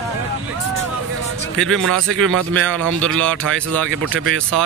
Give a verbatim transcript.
फिर भी मुनासिब कीमत में अल्हम्दुलिल्लाह अट्ठाईस हज़ार के पुट्ठे पे